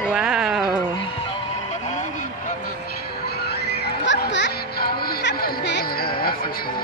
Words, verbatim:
Wow. Papa? Papa?